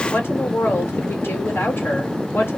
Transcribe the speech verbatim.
What in the world could we do without her? What